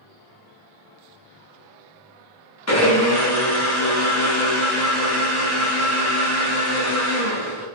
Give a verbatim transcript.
(no speech)